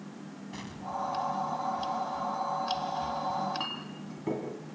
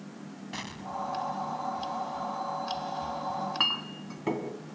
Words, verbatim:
(no speech)